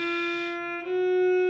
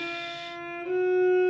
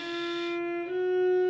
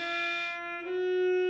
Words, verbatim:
(no speech)